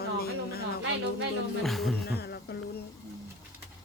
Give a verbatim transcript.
เราก็ลุ้นนะเราก็ลุ้นนะเราก็ลุ้น